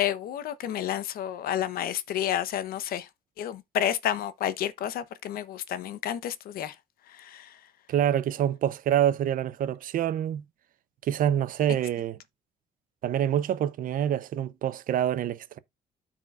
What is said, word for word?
seguro que me lanzo a la maestría, o sea, no sé, pido un préstamo, cualquier cosa porque me gusta, me encanta estudiar. Claro, quizá un posgrado sería la mejor opción. Quizás, no sé, Exacto. también hay muchas oportunidades de hacer un posgrado en el extranjero.